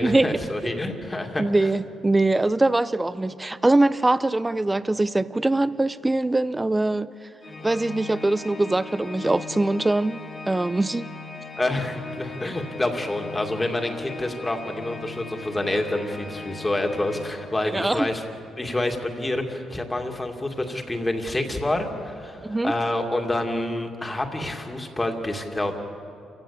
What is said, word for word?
Ne. Sorry. Ne, ne, also da war ich aber auch nicht. Also, mein Vater hat immer gesagt, dass ich sehr gut im Handballspielen bin, aber weiß ich nicht, ob er das nur gesagt hat, um mich aufzumuntern. Ähm. Äh, glaube schon. Also, wenn man ein Kind ist, braucht man immer Unterstützung von seinen Eltern für für so etwas. Weil ich Ja. weiß ich weiß bei mir, ich habe angefangen, Fußball zu spielen, wenn ich sechs war. Mhm. Äh, und dann habe ich Fußball bis, glaube